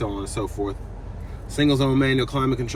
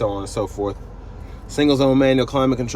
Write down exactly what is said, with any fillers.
so on and so forth. Single zone manual climate control.